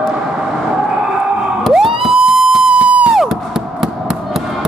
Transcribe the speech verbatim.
(no speech)